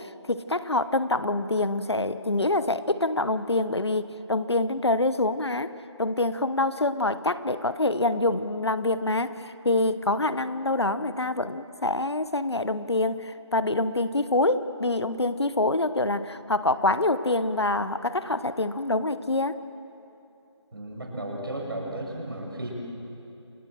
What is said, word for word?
thì cái cách họ trân trọng đồng tiền sẽ thì nghĩ là sẽ ít trân trọng đồng tiền, bởi vì đồng tiền trên trời rơi xuống mà, đồng tiền không đau xương mỏi chắc để có thể dành dụm làm việc mà, thì có khả năng đâu đó người ta vẫn sẽ xem nhẹ đồng tiền và bị đồng tiền chi phối, bị đồng tiền chi phối theo kiểu là họ có quá nhiều tiền và họ các cách họ xài tiền không đúng này kia. Ừ, bắt đầu cái bắt đầu tới khúc mà khi